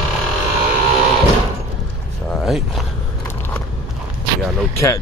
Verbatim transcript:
Alright. We got no cat